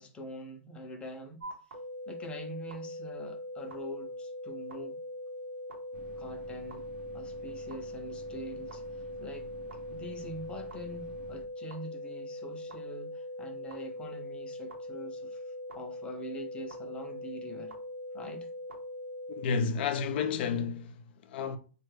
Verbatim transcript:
stone and a dam, like railways, uh, uh, roads to move cotton, uh, species and stales. Like these important uh, changed the social and uh, economy structures of, of uh, villages along the river, right? Yes, as you mentioned, uh,